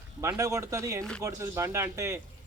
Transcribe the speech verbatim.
బండ కొడుతుంది. ఎందుకు కొడుతుంది బండ అంటే